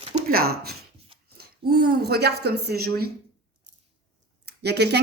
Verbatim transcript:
Oups là. Ouh, regarde comme c'est joli. Il y a quelqu'un